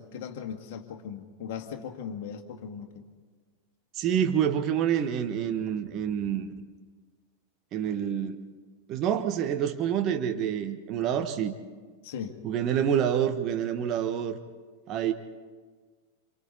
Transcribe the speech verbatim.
¿Qué tanto le metiste al Pokémon? ¿Jugaste Pokémon? ¿Veías Pokémon o qué? Sí, jugué Pokémon en, en, en, en, en el... Pues no, pues en los Pokémon de, de, de emulador, sí. Sí. Jugué en el emulador, jugué en el emulador. Ahí